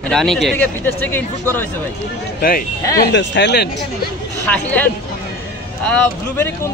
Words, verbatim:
রানী cake থেকে বিদেশ থেকে ইনপুট করা হয়েছে ভাই তাই কোন দেশ থাইল্যান্ড থাইল্যান্ড ব্লুবেরি কোন